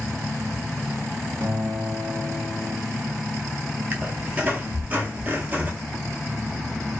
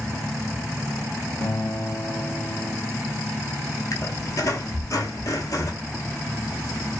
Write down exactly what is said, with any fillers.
(no speech)